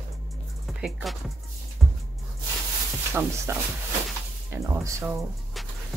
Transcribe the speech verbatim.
pick up some stuff and also